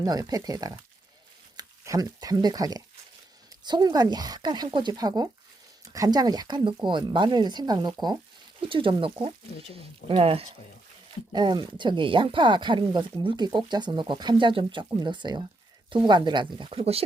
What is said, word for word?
넣어요. 패트에다가 담, 담백하게 소금 간 약간 한 꼬집 하고 간장을 약간 넣고 마늘 생강 넣고 후추 좀 넣고 어, 음, 저기 양파 가른 거 물기 꼭 짜서 넣고 감자 좀 조금 넣었어요. 두부가 안 들어갑니다. 그리고